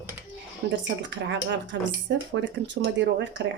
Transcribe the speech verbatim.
درت هاد القرعه غارقه بزاف، ولكن نتوما ديروا غير قريعه